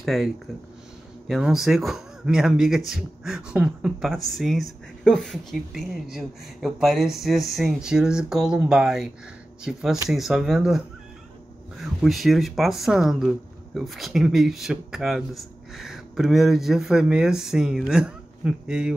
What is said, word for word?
histérica. Eu não sei como minha amiga tinha uma paciência. Eu fiquei perdido. Eu parecia assim, tiros de Columbine. Tipo assim, só vendo os tiros passando. Eu fiquei meio chocado. Assim. O primeiro dia foi meio assim, né? Meio...